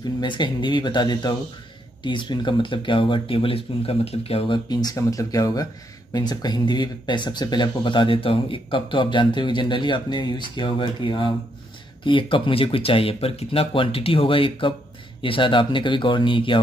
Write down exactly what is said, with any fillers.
मैं इसका हिंदी भी बता देता हूँ। टी स्पून का मतलब क्या होगा, टेबल स्पून का मतलब क्या होगा, पिंच का मतलब क्या होगा, मैं इन सब का हिंदी भी सबसे पहले आपको बता देता हूँ। एक कप तो आप जानते हो, जनरली आपने यूज़ किया होगा कि हाँ कि एक कप मुझे कुछ चाहिए, पर कितना क्वांटिटी होगा एक कप, ये शायद आपने कभी गौर नहीं किया।